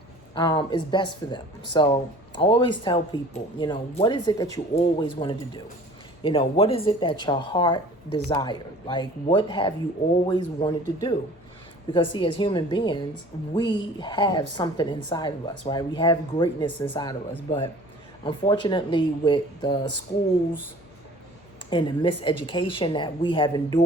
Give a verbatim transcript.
um, is best for them. So I always tell people, you know, what is it that you always wanted to do? You know, what is it that your heart desired? Like, what have you always wanted to do? Because, see, as human beings, we have something inside of us, right? We have greatness inside of us. But unfortunately, with the schools and the miseducation that we have endured,